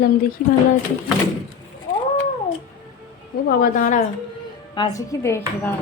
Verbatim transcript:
আমি দেখি ভালো আছে কি। ও বাবা দাঁড়া, আছে কি দেখি দাঁড়া।